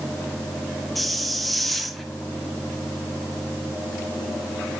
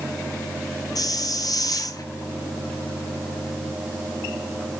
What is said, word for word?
(no speech)